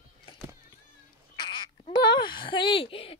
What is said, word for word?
Morri!